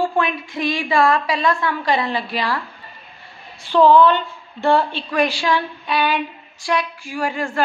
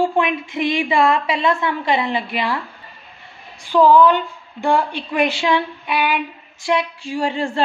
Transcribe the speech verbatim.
Two point three का पहला सम करन लग्या solve the equation and check your result.